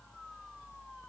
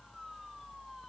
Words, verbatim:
(no speech)